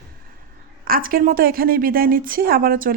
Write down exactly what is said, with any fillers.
আজকের মতো এখানেই বিদায় নিচ্ছি, আবারও চলে